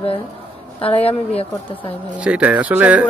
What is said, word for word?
তারাই আমি বিয়ে করতে চাই ভাই। সেটাই আসলে